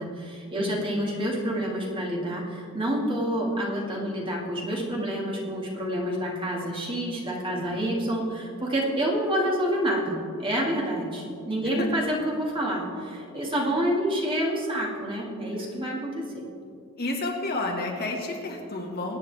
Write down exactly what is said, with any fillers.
Eu já tenho os meus problemas para lidar, não estou aguentando lidar com os meus problemas, com os problemas da casa X, da casa Y, porque eu não vou resolver nada, é a verdade. Ninguém vai fazer o que eu vou falar. Eles só vão é me encher o saco, né, é isso que vai acontecer. Isso é o pior, né, que aí te perturbam